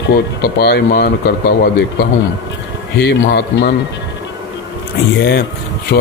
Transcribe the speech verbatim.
को तपायमान करता हुआ देखता हूँ। हे महात्मन, यह